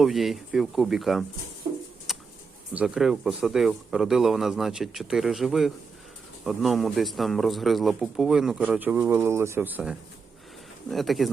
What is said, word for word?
Повній півкубіка закрив, посадив. Родила вона, значить, чотири живих. Одному десь там розгризла пуповину, коротше, вивалилося все. Я так і знаю.